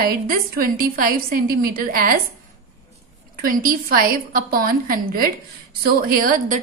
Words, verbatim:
write this twenty-five centimeter as twenty-five upon one hundred. So here the